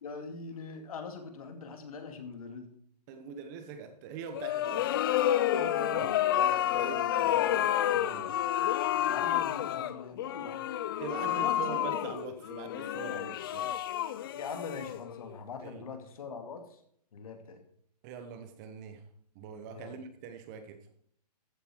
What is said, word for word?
يا ديني انا اصلا كنت بحب الحاسب الالي عشان المدرسه المدرسه كانت هي وبتاعت يا عم ماشي خلاص هبعت لك دلوقتي الصور على الواتس اللي هي بتاعي. يلا مستنيه باي، واكلمك تاني شويه كده.